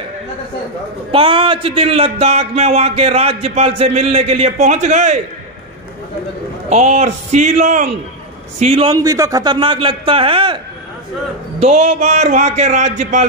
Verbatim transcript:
पांच दिन लद्दाख में वहां के राज्यपाल से मिलने के लिए पहुंच गए और शिलोंग शिलोंग भी तो खतरनाक लगता है। दो बार वहां के राज्यपाल